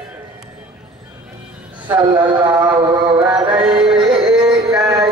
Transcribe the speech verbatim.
सल्लल्लाहु अलैहि